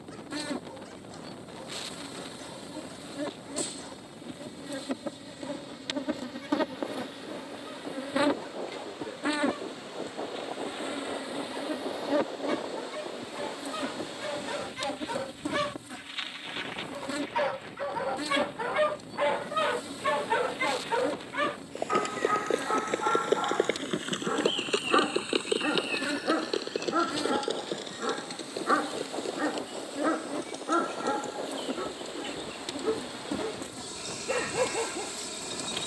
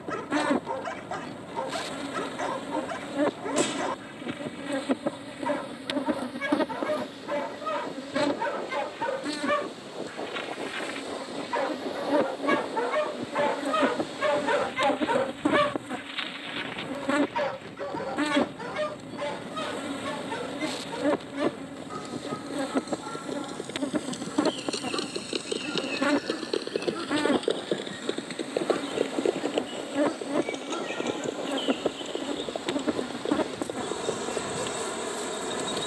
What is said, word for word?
(no speech)